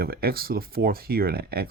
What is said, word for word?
We have x to the fourth here and an x